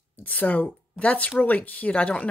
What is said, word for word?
So that's really cute. I don't know.